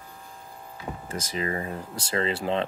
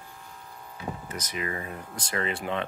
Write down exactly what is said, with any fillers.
This here, this area is not